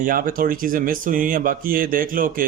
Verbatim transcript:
यहाँ पे थोड़ी चीज़ें मिस हुई हुई हैं। बाकी ये देख लो कि